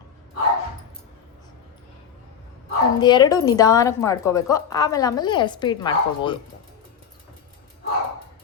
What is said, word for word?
ಒಂದೆರಡು ನಿಧಾನಕ್ಕೆ ಮಾಡ್ಕೋಬೇಕು, ಆಮೇಲೆ ಆಮೇಲೆ ಸ್ಪೀಡ್ ಮಾಡ್ಕೋಬೋದು.